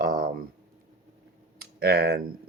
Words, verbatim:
Um, and